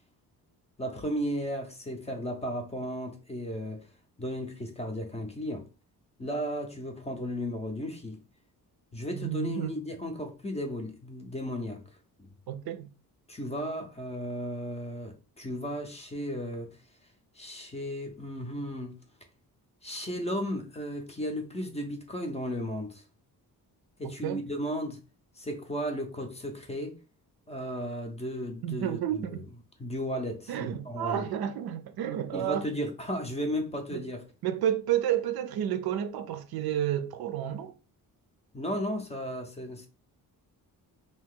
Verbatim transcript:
La première, c'est faire de la parapente et euh, donner une crise cardiaque à un client. Là, tu veux prendre le numéro d'une fille. Je vais te donner une idée encore plus démo- démoniaque. Ok. Tu vas, euh, tu vas chez, euh, chez, mhm, chez l'homme euh, qui a le plus de Bitcoin dans le monde. Et tu lui Ok. demandes c'est quoi le code secret euh, de, de, du wallet de ton wallet. Il va te Ah, dire, ah, je vais même pas te dire. mais peut, peut-être, peut-être il ne le connaît pas parce qu'il est trop long, non? Non, non, ça, c'est,